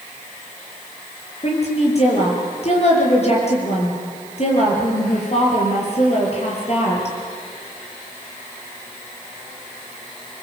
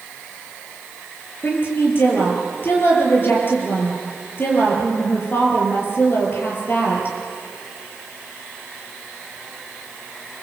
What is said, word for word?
Bring to me Dilla, Dilla the rejected one, Dilla whom her father Massilo cast out.